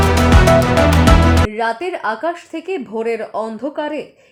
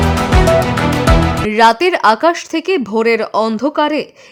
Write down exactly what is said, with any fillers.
রাতের আকাশ থেকে ভোরের অন্ধকারে